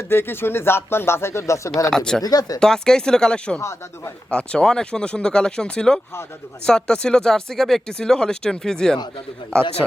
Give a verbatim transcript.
দেখি শুনি জাতমান বাছাই করে দর্শক ভাইরা দিবেন ঠিক আছে তো আজকে এই ছিল কালেকশন হ্যাঁ দাদু ভাই আচ্ছা অনেক সুন্দর সুন্দর কালেকশন ছিল হ্যাঁ দাদু ভাই চারটা ছিল জার্সি গাবি একটি ছিল হলস্টেইন ফ্রিজিয়ান আচ্ছা